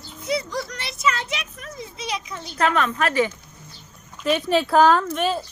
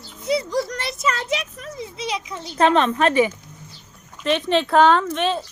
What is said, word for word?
Siz bunları çalacaksınız, biz de yakalayacağız. Tamam hadi. Defne, Kaan ve